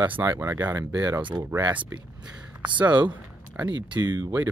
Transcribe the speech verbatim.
Last night when I got in bed, I was a little raspy. So I need to wait a